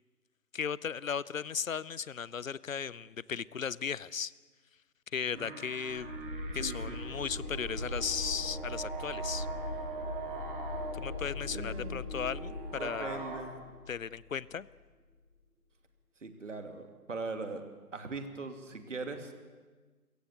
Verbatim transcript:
¿Qué otra? La otra vez me estabas mencionando acerca de, de películas viejas, que de verdad que, que son muy superiores a las, a las actuales. ¿Tú me puedes mencionar de pronto algo para Depende. tener en cuenta? Sí, claro. Para ver, ¿has visto, si quieres?